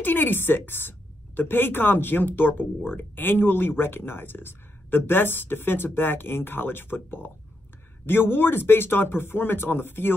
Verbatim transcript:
nineteen eighty-six, the Paycom Jim Thorpe Award annually recognizes the best defensive back in college football. The award is based on performance on the field